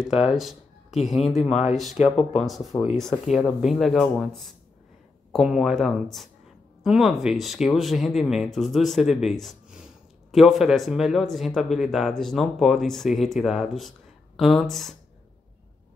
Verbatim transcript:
digitais que rende mais que a poupança foi. Isso aqui era bem legal antes, como era antes. Uma vez que os rendimentos dos C D Bs que oferecem melhores rentabilidades não podem ser retirados antes